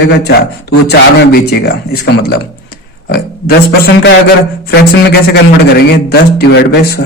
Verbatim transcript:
चार, तो वो चार में बेचेगा। इसका मतलब दस परसेंट का अगर फ्रैक्शन में कैसे कन्वर्ट करेंगे, दस डिवाइड बाई